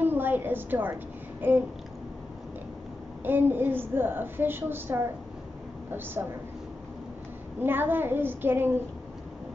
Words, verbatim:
light as dark, and and is the official start of summer. Now that it is getting